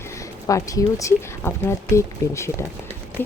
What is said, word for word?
পাঠিয়েওছি, আপনারা দেখবেন সেটা।